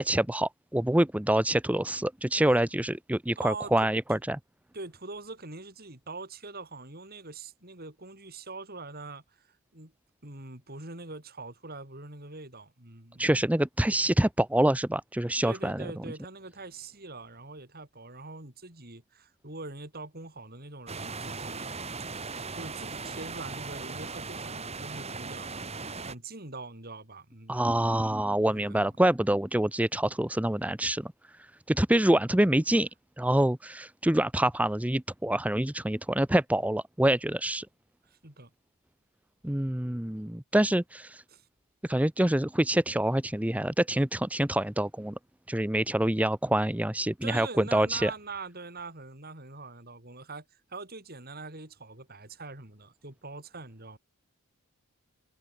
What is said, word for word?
切不好，我不会滚刀切土豆丝，就切出来就是有一块宽、哦、一块窄。对，土豆丝肯定是自己刀切的，好像用那个那个工具削出来的，嗯嗯，不是那个炒出来，不是那个味道。嗯，确实那个太细太薄了，是吧？就是削出来的那个东西。对，对，对，它那个太细了，然后也太薄，然后你自己如果人家刀工好的那种人，就是自己切出来那个人家特别好，就是很劲道，你知道吧？嗯、啊，我明白了，怪不得我就我直接炒土豆丝那么难吃呢，就特别软，特别没劲。然后就软趴趴的，就一坨，很容易就成一坨，那太薄了。我也觉得是。是的。嗯，但是感觉要是会切条还挺厉害的，但挺挺挺讨厌刀工的，就是每一条都一样宽一样细，并且还要滚刀切。那 那, 那对，那很那很讨厌刀工的，还还有最简单的，还可以炒个白菜什么的，就包菜，你知道吗？